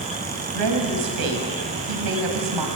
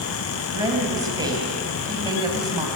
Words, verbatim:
Remember his faith. He played with his mom.